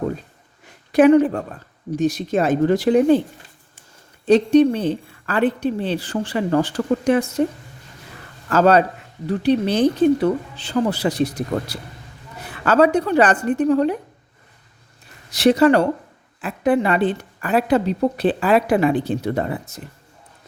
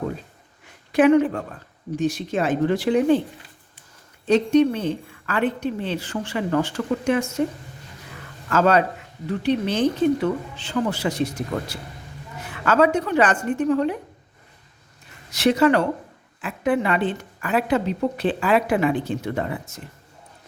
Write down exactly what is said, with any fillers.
করে। কেন রে বাবা, দেশি কি আইবুড়ো ছেলে নেই? একটি মেয়ে আরেকটি মেয়ের সংসার নষ্ট করতে আসছে, আবার দুটি মেয়েই কিন্তু সমস্যা সৃষ্টি করছে। আবার দেখুন রাজনীতি মহলে, সেখানেও একটা নারীর আর একটা বিপক্ষে আর একটা নারী কিন্তু দাঁড়াচ্ছে।